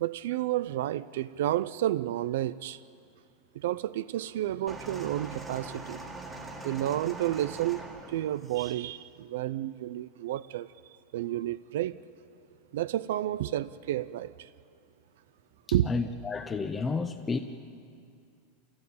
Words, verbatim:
But you are right, it grounds the knowledge. It also teaches you about your own capacity. You learn to listen to your body when you need water, when you need break. That's a form of self care, right? Exactly. You know, speak